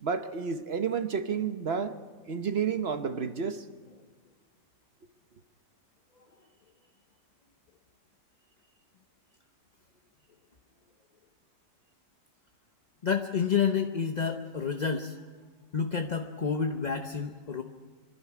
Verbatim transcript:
But is anyone checking the engineering on the bridges? That's engineering is the results. Look at the COVID vaccine